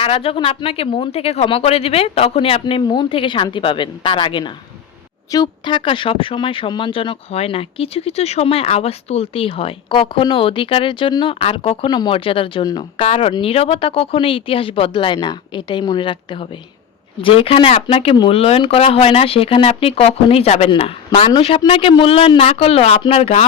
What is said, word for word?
তারা যখন আপনাকে মন থেকে ক্ষমা করে দিবে তখনই আপনি মন থেকে শান্তি পাবেন, তার আগে না। চুপ থাকা সব সময় সম্মানজনক হয় না, কিছু কিছু সময় আওয়াজ তুলতেই হয়, কখনো অধিকারের জন্য আর কখনো মর্যাদার জন্য। কারণ নীরবতা কখনো ইতিহাস বদলায় না, এটাই মনে রাখতে হবে। যেখানে আপনাকে মূল্যায়ন করা হয় না সেখানে আপনি কখনোই যাবেন না। মানুষ আপনাকে মূল্যায়ন না করলেও আপনার গা